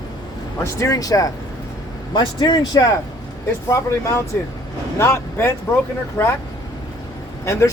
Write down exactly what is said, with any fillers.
Our steering shaft. My steering shaft is properly mounted, not bent, broken, or cracked. And there's